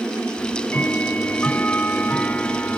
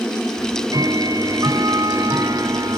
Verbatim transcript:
(no speech)